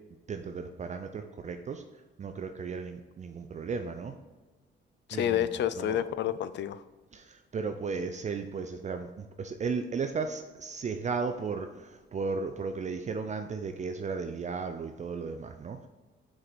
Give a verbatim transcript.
dentro de los parámetros correctos, no creo que hubiera nin- ningún problema, ¿no? Sí, de hecho No, estoy de no. acuerdo contigo. Pero pues él, pues, está, pues, él, él está sesgado por, por, por lo que le dijeron antes de que eso era del diablo y todo lo demás, ¿no?